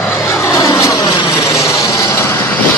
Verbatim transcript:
(no speech)